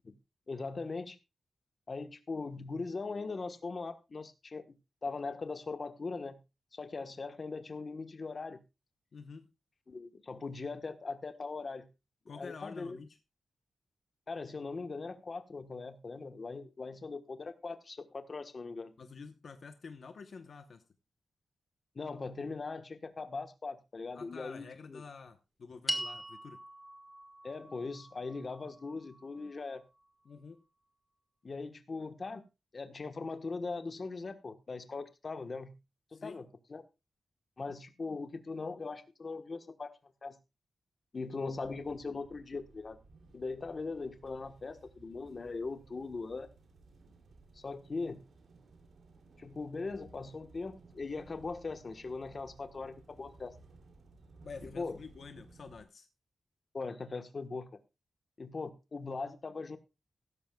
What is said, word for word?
Exatamente. Aí, tipo, de gurizão ainda, nós fomos lá, nós tinha, tava na época das formaturas, né? Só que a certa ainda tinha um limite de horário. Uhum. Só podia até, até tal horário. Qual que Aí, era a tá, hora beleza. normalmente? Cara, se eu não me engano, era quatro naquela época, lembra? Lá em, lá em São Leopoldo era quatro, se- quatro horas, se eu não me engano. Mas tu diz pra festa terminar ou pra te entrar na festa? Não, pra terminar tinha que acabar às quatro, tá Ah, ligado? E tá, era a aí, regra tipo, da, do governo lá, da prefeitura. é, pô, isso. Aí ligava as luzes e tudo e já era. Uhum. E aí, tipo, tá, é, tinha a formatura da, do São José, pô, da escola que tu tava, lembra? Tu tava, Sim. pô, tu lembra? Mas, tipo, o que tu não, eu acho que tu não viu essa parte da festa. E tu não sabe o que aconteceu no outro dia, tá ligado? E daí tá, beleza, a gente foi lá na festa, todo mundo, né? Eu, tu, Luan. Só que, tipo, beleza, passou um tempo e acabou a festa, né? Chegou naquelas quatro horas que acabou a festa. Vai, E, essa festa foi pô, boa, hein, meu? Que saudades. pô, essa festa foi boa, cara. E, pô, o Blasi tava junto.